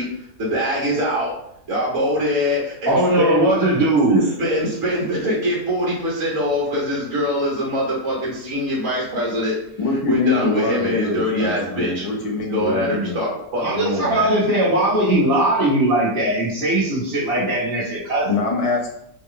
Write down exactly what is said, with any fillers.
The bag is out. Y'all go there. And oh no, what to do? Spend, spend, get forty percent off because this girl is a motherfucking senior vice president. We're done with him and his dirty ass bitch. What you mean? Go ahead and start. I'm just trying to understand, why would he lie to you like that and say some shit like that and that's your cousin? I'm asking.